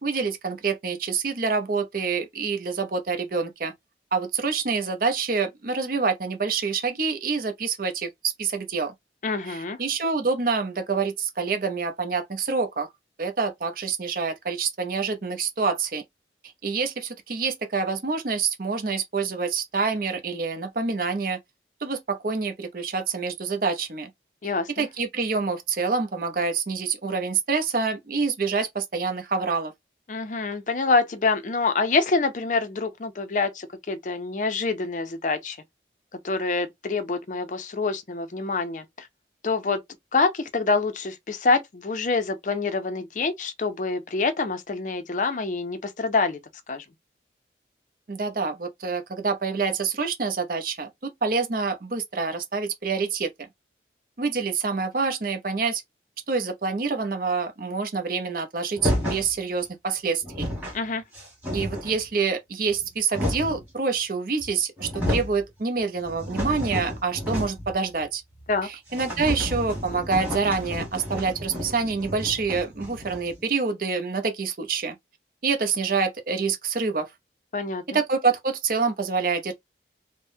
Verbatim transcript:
выделить конкретные часы для работы и для заботы о ребенке. А вот срочные задачи разбивать на небольшие шаги и записывать их в список дел. Мгм. Еще удобно договориться с коллегами о понятных сроках. Это также снижает количество неожиданных ситуаций. И если все-таки есть такая возможность, можно использовать таймер или напоминание, чтобы спокойнее переключаться между задачами. И Ясно. такие приемы в целом помогают снизить уровень стресса и избежать постоянных авралов. Мгм. Поняла тебя. Ну, а если, например, вдруг, ну, появляются какие-то неожиданные задачи, которые требуют моего срочного внимания, то вот как их тогда лучше вписать в уже запланированный день, чтобы при этом остальные дела мои не пострадали, так скажем? Да-да, вот э, когда появляется срочная задача, тут полезно быстро расставить приоритеты, выделить самое важное и понять, что из запланированного можно временно отложить без серьезных последствий. Мгм. И вот если есть список дел, проще увидеть, что требует немедленного внимания, а что может подождать. Так. Иногда еще помогает заранее оставлять в расписании небольшие буферные периоды на такие случаи. И это снижает риск срывов. И Понятно. такой подход в целом позволяет